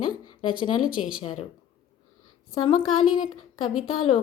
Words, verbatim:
రచనలు చేశారు. సమకాలీన కవితాలో